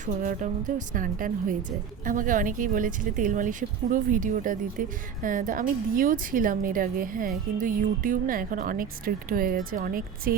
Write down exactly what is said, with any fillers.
সোয়া এগারোটার মধ্যে স্নান টান হয়ে যায়। আমাকে অনেকেই বলেছিল তেল মালিশের পুরো ভিডিওটা দিতে, তো আমি দিয়েও ছিলাম এর আগে, হ্যাঁ, কিন্তু ইউটিউব না এখন অনেক স্ট্রিক্ট হয়ে গেছে, অনেক